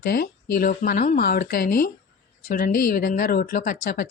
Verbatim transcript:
అయితే ఈలోపు మనం మామిడికాయని చూడండి ఈ విధంగా రోట్లో కచ్చా పచ్చి